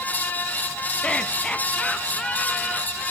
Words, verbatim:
(no speech)